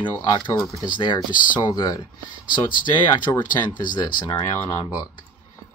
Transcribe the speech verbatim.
you know, October, because they are just so good. So today, October tenth, is this in our Al-Anon book.